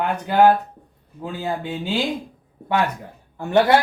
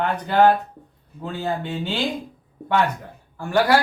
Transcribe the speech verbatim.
પાંચ ઘાત ગુણ્યા બે ની પાંચ ઘાત આમ લખાય।